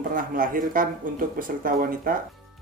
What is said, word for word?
pernah melahirkan untuk peserta wanita.